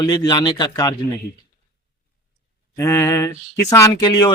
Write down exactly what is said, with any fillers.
ले जाने का कार्य नहीं। किसान के लिए